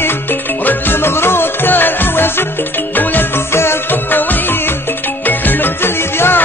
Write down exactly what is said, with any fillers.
رجل مبروك كان واجب ولا تنسى الطويل.